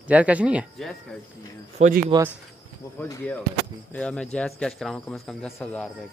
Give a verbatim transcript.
Jazz cash नहीं है? Jazz cash नहीं है। फौजी के पास वो फौज गया होगा यार। मैं जैज कैश कराऊंगा कम से कम दस हजार रुपए।